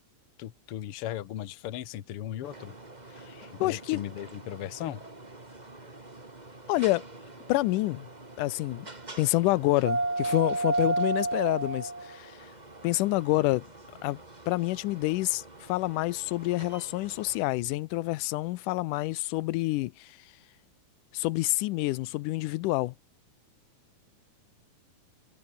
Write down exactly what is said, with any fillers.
Tu, tu enxerga alguma diferença entre um e outro? Eu acho que... Timidez e introversão? Olha, pra mim, assim, pensando agora, que foi uma, foi uma pergunta meio inesperada, mas pensando agora, a, pra mim a timidez fala mais sobre as relações sociais e a introversão fala mais sobre, sobre si mesmo, sobre o individual.